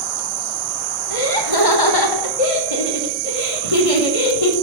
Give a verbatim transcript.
(no speech)